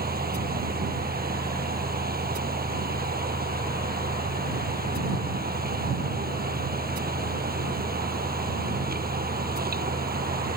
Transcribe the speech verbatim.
(no speech)